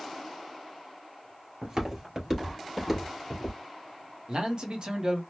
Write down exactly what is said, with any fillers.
Land to be turned over